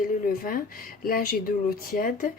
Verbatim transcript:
le vin. Là j'ai de l'eau tiède